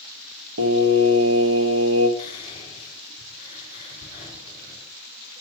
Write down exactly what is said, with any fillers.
Oh.